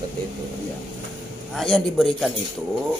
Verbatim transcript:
seperti itu ya. Nah, yang diberikan itu